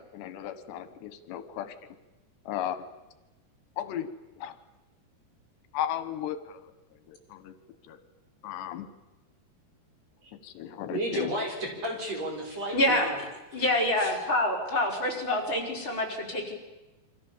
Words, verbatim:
and I know that's not a yes no question. Uh, what would it, how would, um, let's see, how you need your wife to coach you on the flight. Yeah, yeah, yeah. Paul, Paul, first of all, thank you so much for taking